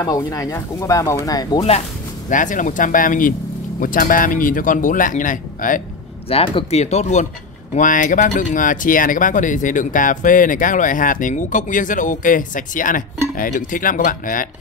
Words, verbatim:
màu như này nhá, cũng có ba màu như này, bốn lạng. Giá sẽ là một trăm ba mươi nghìn. một trăm ba mươi nghìn cho con bốn lạng như này. Đấy. Giá cực kỳ tốt luôn. Ngoài các bác đựng uh, chè này, các bác có thể đựng cà phê này, các loại hạt này, ngũ cốc, ngũ yếc rất là ok, sạch sẽ này. Đấy, đựng thích lắm các bạn. Đấy.